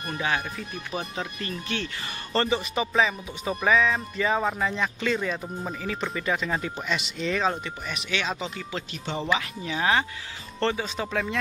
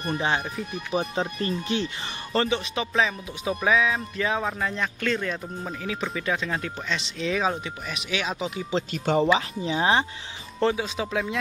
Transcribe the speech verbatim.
Honda H R V tipe tertinggi. Untuk stop lamp, untuk stop lamp dia warnanya clear ya teman-teman. Ini berbeda dengan tipe S E. Kalau tipe S E atau tipe di bawahnya, untuk stop lampnya